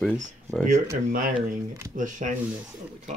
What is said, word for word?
Please. Nice. You're admiring the shininess of the car.